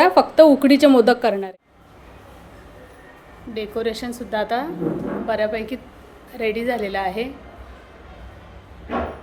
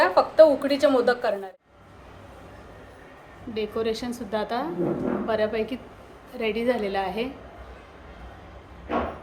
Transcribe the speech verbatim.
फक्त उकडीचे मोदक करणार आहे। डेकोरेशन सुद्धा आता बऱ्यापैकी रेडी झालेलं आहे।